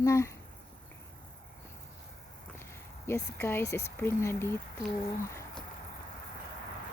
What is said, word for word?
na. Yes guys, spring na dito.